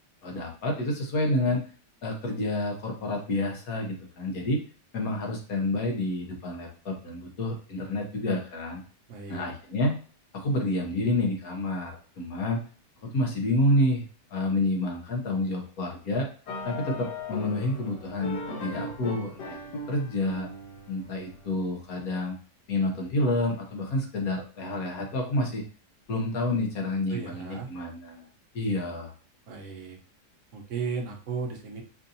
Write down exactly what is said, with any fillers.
Kalau dapat itu sesuai dengan, eee, kerja korporat biasa gitu kan. Jadi memang harus standby di depan laptop dan butuh internet juga kan. Nah Baik. akhirnya aku berdiam diri nih di kamar. Cuma aku tuh masih bingung nih, eee, menyeimbangkan tanggung jawab keluarga, tapi tetap memenuhi kebutuhan diri aku, entah itu bekerja, entah itu kadang ingin nonton film, atau bahkan sekedar leha-leha itu aku masih belum tahu nih cara Oh, nyeimbanginnya ya? gimana. Iya. Baik. Mungkin aku di sini